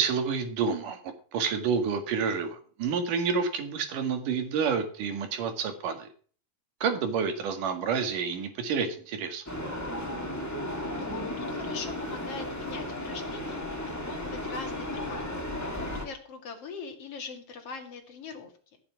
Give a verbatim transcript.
Силовые дома, вот после долгого перерыва. Но тренировки быстро надоедают и мотивация падает. Как добавить разнообразие и не потерять интерес? Тут хорошо помогает менять упражнения и пробовать разные форматы. Например, круговые или же интервальные тренировки.